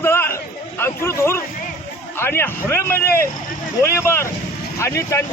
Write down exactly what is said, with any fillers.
अश्रुधूर आणि हवेमध्ये गोळीबार आणि त्यांच्या